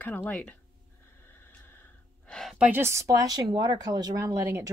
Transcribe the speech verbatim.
kind of light. By just splashing watercolors around, letting it dry.